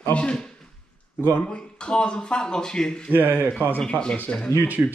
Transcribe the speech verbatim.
Oh, go on. Cars and fat loss year. Yeah, yeah, cars and fat loss. Yeah. YouTube.